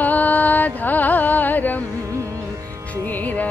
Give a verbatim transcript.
आधारं क्षीर